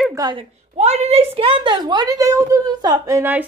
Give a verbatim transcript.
Guys, like, why did they scam this? Why did they all do this stuff? And I